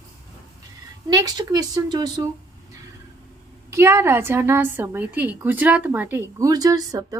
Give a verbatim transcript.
next question જોશું, કયા રાજાના સમયથી ગુજરાત માટે ગુર્જર શબ્દ